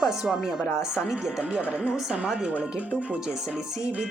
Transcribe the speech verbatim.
ಸ್ವಾಮಿ ಅವರ ಸಾನ್ನಿಧ್ಯದಲ್ಲಿ ಅವರನ್ನು ಸಮಾಧಿ ಒಳಗಿಟ್ಟು ಪೂಜೆ ಸಲ್ಲಿಸಿ